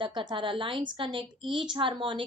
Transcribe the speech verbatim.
The Kathara lines connect each harmonic